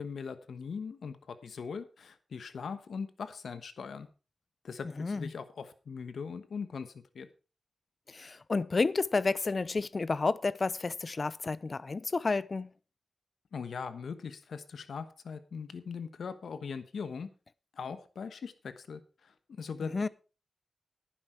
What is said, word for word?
Melatonin und Cortisol, die Schlaf- und Wachsein steuern. Deshalb fühlst du Mhm. dich auch oft müde und unkonzentriert. Und bringt es bei wechselnden Schichten überhaupt etwas, feste Schlafzeiten da einzuhalten? Oh ja, möglichst feste Schlafzeiten geben dem Körper Orientierung, auch bei Schichtwechsel. So bleibt Mhm.